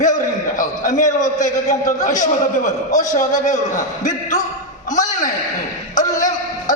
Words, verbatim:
ಬೆವರಿಂದ ಹೌದು ಮೇಲೆ ಹೋಗ್ತಾ ಇದ್ದಕ್ಕೆ ಅಂತ ಅಶ್ವದ ಬೆವರು ಅಶ್ವದ ಬೆವರು ಬಿತ್ತು ಮಲಿನ ಆಯ್ತು ಅಲ್ಲೇ